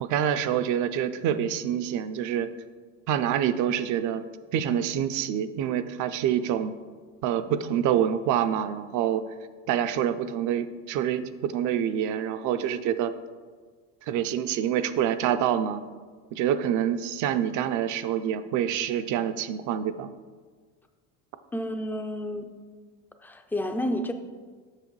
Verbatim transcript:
我干的时候觉得这个特别新鲜，就是它哪里都是觉得非常的新奇，因为它是一种呃不同的文化嘛，然后大家说着不同的说着不同的语言，然后就是觉得特别新奇，因为初来乍到嘛。我觉得可能像你刚来的时候也会是这样的情况，对吧？嗯，哎呀，那你这